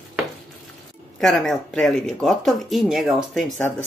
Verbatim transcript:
Karamel preliv je gotov i njega ostavim sad da